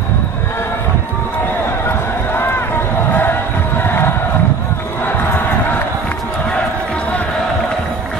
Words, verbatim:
(no speech)